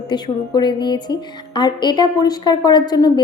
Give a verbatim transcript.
করতে শুরু করে দিয়েছি। আর এটা পরিষ্কার করার জন্য